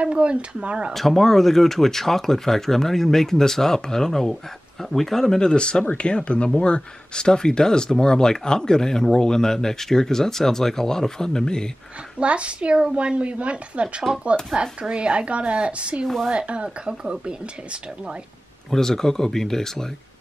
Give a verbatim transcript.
I'm going tomorrow. Tomorrow they go to a chocolate factory. I'm not even making this up. I don't know. We got him into this summer camp, and the more stuff he does, the more I'm like, I'm going to enroll in that next year, because that sounds like a lot of fun to me. Last year when we went to the chocolate factory, I got to see what a cocoa bean tasted like. What does a cocoa bean taste like?